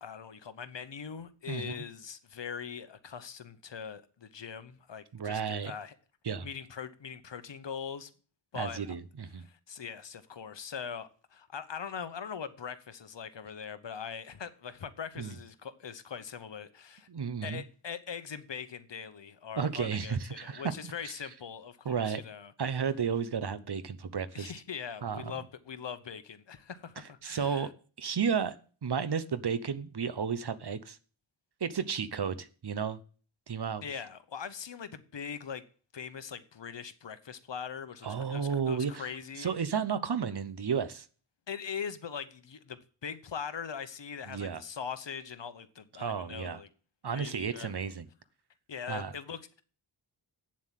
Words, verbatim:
I don't know what you call it. My menu is mm-hmm. very accustomed to the gym, like right. just, uh, yeah. meeting pro meeting protein goals. But, As you do. Mm-hmm. So yes, of course. So I, I don't know. I don't know what breakfast is like over there, but I like my breakfast mm-hmm. is is quite simple. But mm-hmm. e- e- eggs and bacon daily are, okay. are the go-to, which is very simple, of course. Right. You know. I heard they always gotta have bacon for breakfast. yeah, uh, we love we love bacon. So here, minus the bacon, we always have eggs. It's a cheat code, you know, Dima. Yeah. Well, I've seen like the big like. famous like British breakfast platter, which was, oh, was, was crazy. So is that not common in the U S? It is, but like the big platter that I see that has yeah. like the sausage and all like the I don't oh know, yeah, like, honestly, it's amazing. Yeah, uh, it looks